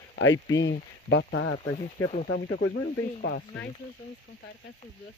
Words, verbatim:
aipim, batata. A gente quer plantar muita coisa, mas não tem Sim, espaço. Mas né? nós vamos contar com essas duas